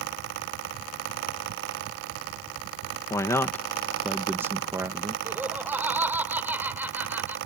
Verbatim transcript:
Why not? Replied Vincent quietly.